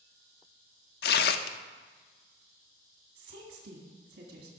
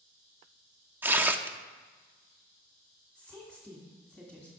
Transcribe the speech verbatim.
Sexy, c'est juste.